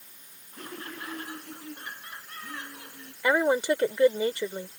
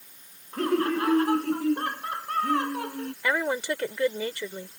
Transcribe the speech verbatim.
Everyone took it good-naturedly.